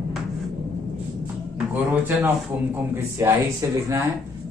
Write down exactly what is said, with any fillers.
गुरोचन और कुमकुम की स्याही से लिखना है।